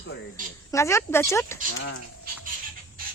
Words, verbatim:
গাছত গাছত